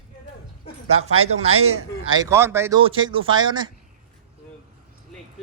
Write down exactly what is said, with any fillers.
ปลั๊กไฟตรงไหนไอ้ก้อนไปดูเช็คดูไฟก่อนนะ